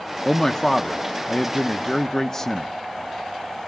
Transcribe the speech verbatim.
O my Father, I have been a very great sinner.